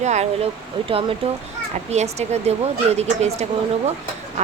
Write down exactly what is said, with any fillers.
আর হলো ওই টমেটো আর পেঁয়াজটাকে দেবো, দিয়ে ওদিকে পেস্টটা করে নেবো।